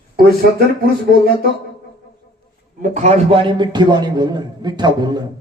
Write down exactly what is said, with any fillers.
कोई सज्जन पुरुष बोलना तो मुखार बाणी मिठी बाणी बोलना, मीठा बोलना।